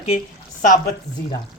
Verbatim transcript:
के साबित जीरा।